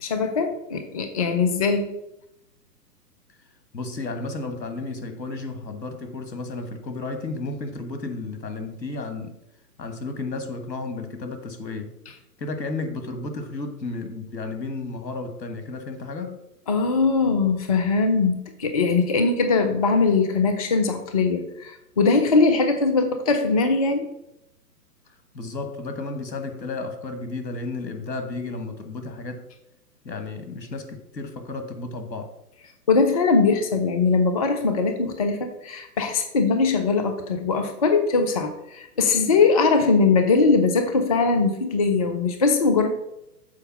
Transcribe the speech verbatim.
شبكة؟ ي يعني إزاي؟ بُصّي، يعني مثلًا لو بتتعلّمي psychology وحضّرتِ كورس مثلًا في الcopywriting ممكن تربطي اللي اتعلّمتيه عن عن سلوك الناس وإقناعهم بالكتابة التسويقية، كده كإنِّك بتربطي خيوط م يعني بين مهارة والتانية، كده فهمتِ حاجة؟ آه، فهمت. ك يعني كإني كده باعمل connections عقلية، وده هيخلّي الحاجة تثبت أكتر في دماغي يعني؟ بالضبط، وده كمان بيساعدِك تلاقي أفكار جديدة، لإن الإبداع بييجي لمّا تربطي حاجات يعني مش ناس كتير فكّرت تربطها ببعض. وده فعلًا بيحصل، يعني لمّا باقرا في مجالات مختلفة باحس إن دماغي شغالة أكتر وأفكاري بتوسع، بس إزاي أعرف إن المجال اللي باذاكره فعلًا مفيد ليّا ومش بس مجرد